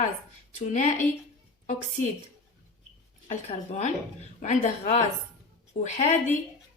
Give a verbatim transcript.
غاز ثنائي أكسيد الكربون، وعندك غاز أحادي